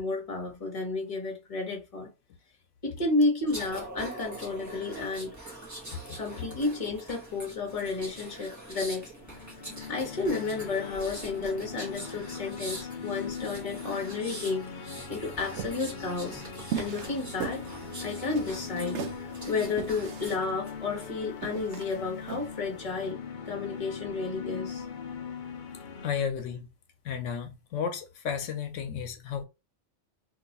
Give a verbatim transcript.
more powerful than we give it credit for. It can make you laugh uncontrollably and completely change the course of a relationship the next. I still remember how a single misunderstood sentence once turned an ordinary day into absolute chaos. And looking back, I can't decide whether to laugh or feel uneasy about how fragile communication really is. I agree. And uh, what's fascinating is how